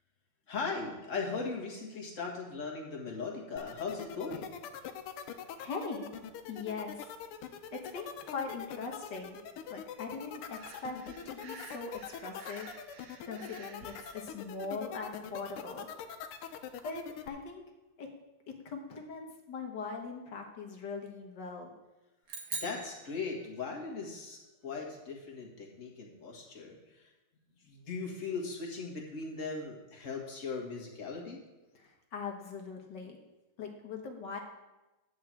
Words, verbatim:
Hi, I heard you recently started learning the melodica. How's it going? Hey, yes, it's been quite interesting. Like, I didn't expect it to be so expressive, considering it's small and affordable. But I think it, it complements my violin practice really well. That's great. Violin is quite different in technique and posture. Do you feel switching between them helps your musicality? Absolutely. Like with the violin.